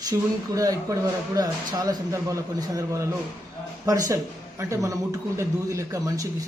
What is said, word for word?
శివుని కూడా ఇప్పటి వరకు కూడా చాలా సందర్భాల్లో కొన్ని సందర్భాలలో పర్సన్ అంటే మనం ముట్టుకుంటే దూది లెక్క మనిషికి